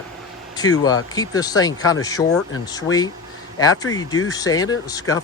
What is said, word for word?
to uh, keep this thing kind of short and sweet, after you do sand it and scuff